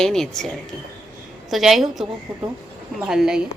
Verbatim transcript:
নিচ্ছে আর কি। তো যাই হোক, তবু ফুটো ভাল লাগে।